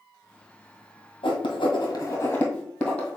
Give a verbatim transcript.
(no speech)